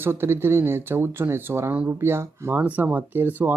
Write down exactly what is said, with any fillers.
સો ત્રીસ ને ચૌદસો ને ચોરાણું રૂપિયા, માણસામાં તેરસો